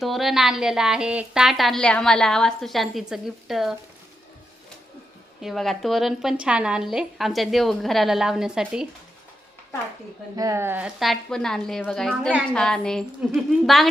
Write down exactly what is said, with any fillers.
तोरण आणलेलं आहे, एक ताट आणले आम्हाला वास्तुशांतीचं गिफ्ट. हे बघा तोरण पण छान आणले आमच्या देवघराला लावण्यासाठी. ताट पण आणले बघा एकदम छान आहे. बांगड्या